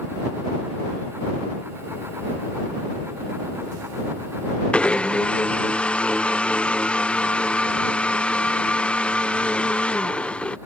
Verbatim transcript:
(no speech)